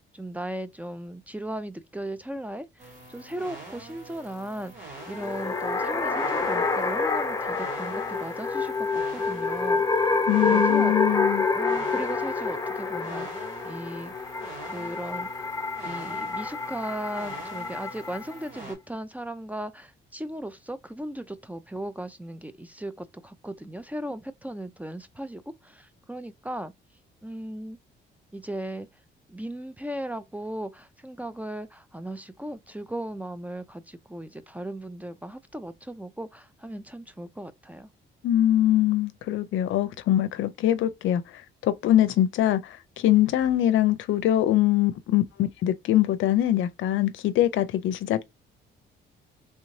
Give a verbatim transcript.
좀 나의 좀 지루함이 느껴질 찰나에 좀 새롭고 신선한 이런 또 상황이 생겨보니까 너무너무 다들 반갑게 맞아주실 것 같거든요. 그래서 음. 음 그리고 사실 어떻게 보면 이 그런 이 미숙한 좀 이렇게 아직 완성되지 못한 사람과 침으로써 그분들도 더 배워가시는 게 있을 것도 같거든요. 새로운 패턴을 더 연습하시고. 그러니까 음 이제 민폐라고 생각을 안 하시고 즐거운 마음을 가지고 이제 다른 분들과 합도 맞춰보고 하면 참 좋을 것 같아요. 음 그러게요. 어 정말 그렇게 해 볼게요. 덕분에 진짜 긴장이랑 두려움 음 이 느낌보다는 약간 기대가 되기 시작